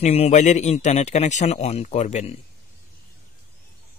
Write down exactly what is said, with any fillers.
আপনি মোবাইলের internet connection on করবেন।